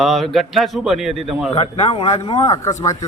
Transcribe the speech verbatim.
ઘટના શું બની હતી તમારા? ઘટના ઉણાદમાં અકસ્માત